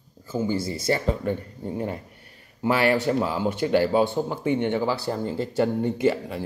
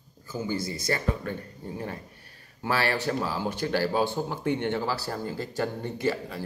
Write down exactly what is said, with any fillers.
không bị rỉ sét đâu. Đây này, những cái này mai em sẽ mở một chiếc đẩy bao shop Martin cho các bác xem những cái chân linh kiện